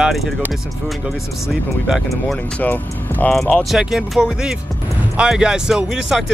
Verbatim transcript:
Out of here to go get some food and go get some sleep, and we'll be back in the morning. So um, I'll check in before we leave. All right, guys, so we just talked to